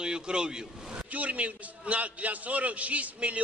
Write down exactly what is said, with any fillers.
кров'ю. Тюрмі для сорок шість мільйонів.